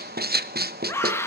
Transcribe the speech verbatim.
(no speech)